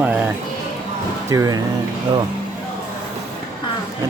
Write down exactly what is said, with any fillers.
Eh, doing it. Oh.